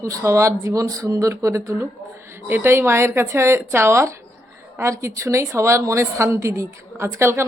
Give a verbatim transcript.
সবার জীবন সুন্দর করে তুলুক, এটাই মায়ের কাছে চাওয়ার, আর কিচ্ছু নেই। সবার মনে শান্তি দিক। আজকালকার